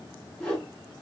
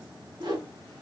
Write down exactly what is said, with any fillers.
(no speech)